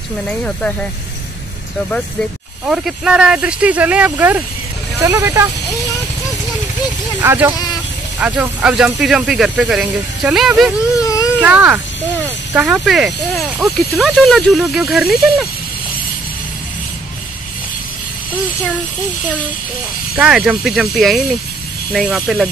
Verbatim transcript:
में नहीं होता है तो बस देख। और कितना रहा है दृष्टि, चले अब घर। चलो बेटा आ जाओ आ जाओ, अब जंपी जंपी घर पे करेंगे। चले अभी क्या, कहाँ पे? ओ कितना झूला झूलोगे, घर नहीं चलना। जंपी जंपी कहाँ है? जंपी जंपी आई नहीं, नहीं वहाँ पे लग